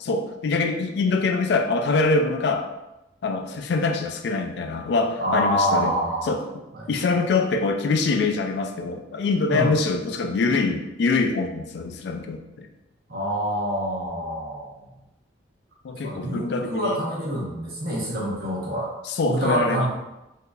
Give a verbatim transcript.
そう。で、逆にインド系の店は、まあ、食べられるものか、あの、せ選択肢が少ないみたいなのはありましたね。そあう。あ、はい。イスラム教ってこう厳しいイメージありますけど、インドね、むしろどっちかというと緩い、緩い方なんですよ、イスラム教って。ああ。まあ、結構文化的に、肉は食べれるんですね、イスラム教とは。そう、食べられる。豚は